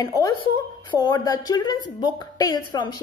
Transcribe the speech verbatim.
and also for the children's book Tales from